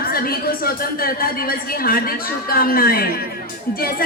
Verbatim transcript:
सभी को स्वतंत्रता दिवस की हार्दिक शुभकामनाएं। जैसा